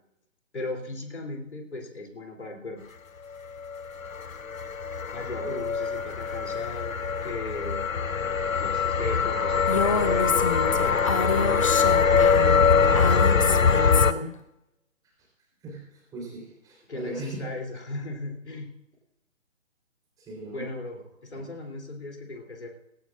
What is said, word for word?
pero físicamente pues es bueno para el cuerpo. Ayuda a que uno se sienta tan cansado, que no se esté descansando. You're listening to Audio Shutdown, Alex Benson. Uy, sí. Que no exista eso. Sí, no. Bueno, bro, estamos hablando de estos días que tengo que hacer